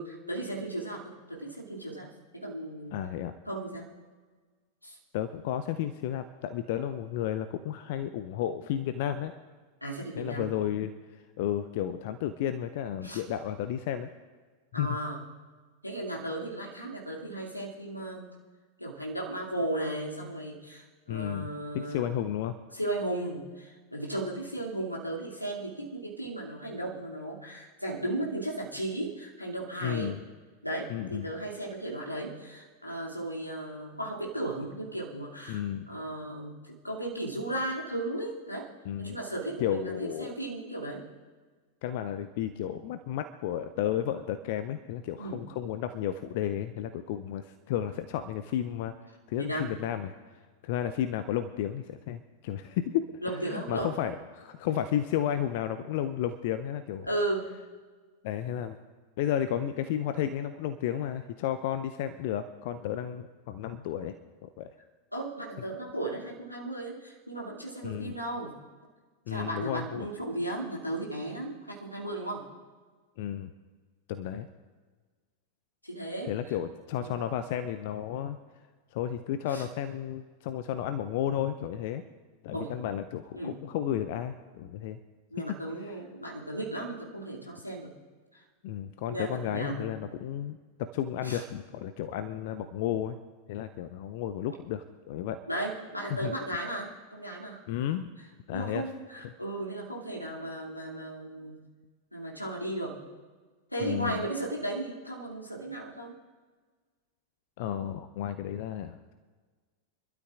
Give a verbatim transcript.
Tớ chỉ xem phim chiếu rạp, tớ thích xem phim chiếu rạp. Thế còn À thế à? cậu thì sao? Tớ cũng có xem phim chiếu rạp tại vì tớ là một người là cũng hay ủng hộ phim Việt Nam đấy. À, xem phim Nên Việt là vừa Nam. rồi ừ, kiểu Thám Tử Kiên với cả Địa Đạo là tớ đi xem đấy. À, thế cái nhà tớ thì lại khác, nhà tớ thì hay xem phim ờ, kiểu hành động Marvel này, xong rồi Ừ, ờ, thích siêu anh hùng đúng không? siêu anh hùng. Bởi vì chồng tớ thích siêu anh hùng, mà tớ thì xem thì thích những cái phim mà nó hành động, mà nó giải đúng với tính chất giải trí, hành động Ừ, hài. Đấy, ừ, ừ, thì tớ hay xem cái thể loại đấy. À, rồi ờ, khoa học viễn tưởng như kiểu ừ, ờ, công viên kỷ Jura các thứ ấy. Đấy, ừ. nói chung là sở thích của Kiểu mình là thích xem phim những kiểu đấy. căn bản là vì kiểu mắt mắt của tớ với vợ tớ kém ấy, thế là kiểu không Ừ. không muốn đọc nhiều phụ đề ấy. Thế là cuối cùng mà thường là sẽ chọn những cái phim à, thứ nhất Việt là phim Việt Nam. Nam này, thứ hai là phim nào có lồng tiếng thì sẽ xem kiểu Lồng tiếng là mà không lồng. phải không phải phim siêu anh hùng nào nó cũng lồng lồng tiếng, thế là kiểu Ừ. đấy. Thế là bây giờ thì có những cái phim hoạt hình ấy nó cũng lồng tiếng mà thì cho con đi xem cũng được, con tớ đang khoảng năm tuổi ấy, kiểu vậy. Ơ, mà thằng tớ năm tuổi đấy, hai không hai không đấy, nhưng mà vẫn chưa xem được Ừ, phim đâu. ừ, Chắc là bạn đúng thằng rồi, bạn cũng đúng rồi. trộm vía, nhà tớ thì bé lắm, hai không hai không đúng không? Ừ, tầm đấy. Chỉ Thế thế. là kiểu cho cho nó vào xem thì nó thôi thì cứ cho nó xem xong rồi cho nó ăn bỏng ngô thôi, kiểu như thế. Tại vì căn Ồ. bản là kiểu cũng Ừ. cũng không gửi được ai, kiểu như thế. Nhà bạn tớ, bạn tớ nghịch lắm, tớ không thể cho xem được. Ừ, con tớ Nhà con tớ gái mà nên nhà là nó cũng tập trung ăn được, gọi là kiểu ăn bỏng ngô ấy. Thế là kiểu nó ngồi một lúc cũng được, kiểu như vậy. đấy, bạn tớ bạn gái mà, con gái mà, Ừ, nên à là thế à. không. Thế- Ừ, nên là không thể nào mà mà mà mà, mà cho nó đi được. Thế thì ngoài Ừ, mấy cái sở thích đấy thì Thông còn sở thích nào nữa không? ờ, ngoài cái đấy ra